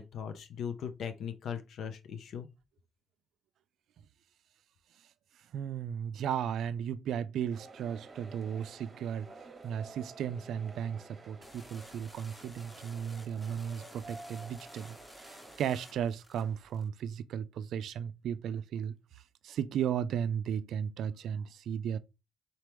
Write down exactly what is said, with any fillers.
thoughts due to technical trust issue. Hmm, yeah, and U P I builds trust those secure uh, systems and bank support. People feel confident knowing their money is protected digitally. Cash trusts come from physical possession. People feel secure then they can touch and see their